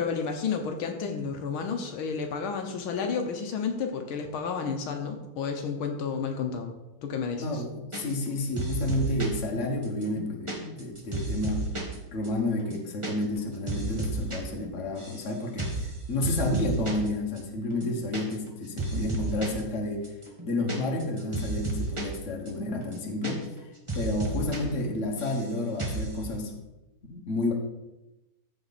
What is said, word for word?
Me lo imagino, porque antes los romanos eh, le pagaban su salario precisamente porque les pagaban en sal, ¿no? ¿O es un cuento mal contado? ¿Tú qué me dices? No, sí, sí, sí, justamente el salario proviene pues, de, de, del tema romano, de que exactamente, exactamente los soldados se le pagaba con sal, porque no se sabía cómo venían sal, simplemente se sabía que se, se podía encontrar cerca de, de los mares, pero no sabía que se podía extraer de manera tan simple. Pero justamente la sal y el oro, hacer cosas muy